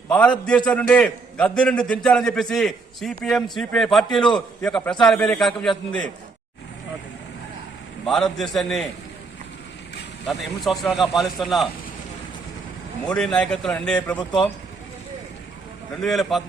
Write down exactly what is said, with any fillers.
భారతదేశం నుండి గద్దె నుండి దించాలని చెప్పేసి సిపిఎం సిపిఐ పార్టీలు ఈ యొక్క ప్రచార పేరే కార్యక్రమం చేస్తుంది. భారతదేశాన్ని గత ఎనిమిది సంవత్సరాలుగా పాలిస్తున్న మోడీ నాయకత్వం ఎన్డీఏ ప్రభుత్వం రెండు వేల